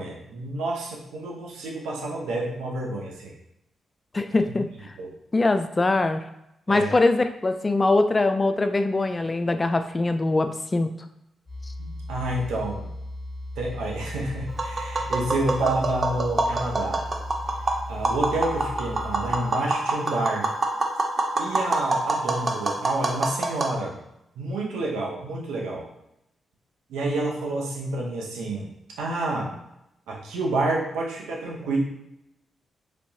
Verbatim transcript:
Nossa, como eu consigo passar no débito uma vergonha assim? Incrível. Que azar. Mas, por É. exemplo, assim, uma outra, uma outra vergonha, além da garrafinha do absinto. Ah, então. Tem- olha, esse eu tava no Canadá. Ah, o hotel que eu fiquei no Canadá, embaixo tinha um bar. E a, a dona do local era uma senhora. Muito legal, muito legal. E aí ela falou assim pra mim assim: Ah, aqui o bar pode ficar tranquilo.